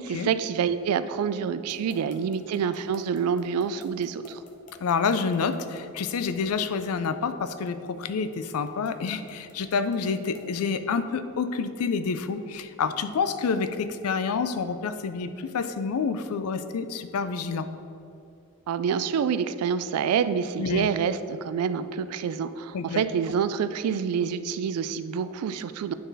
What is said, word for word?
C'est ça OK. qui va aider à prendre du recul et à limiter l'influence de l'ambiance ou des autres. Alors là, je note. Tu sais, j'ai déjà choisi un appart parce que les propriétés étaient sympas et je t'avoue que j'ai été j'ai un peu occulté les défauts. Alors, tu penses qu'avec l'expérience, on repère ses biais plus facilement ou il faut rester super vigilant? Alors bien sûr, oui, l'expérience ça aide, mais ces biais Mmh, restent quand même un peu présents. En fait, les complètement. entreprises les utilisent aussi beaucoup, surtout dans